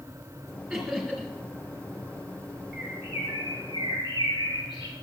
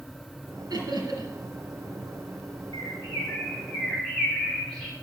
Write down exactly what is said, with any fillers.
(no speech)